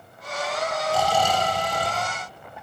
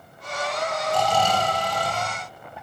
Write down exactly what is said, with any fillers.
(no speech)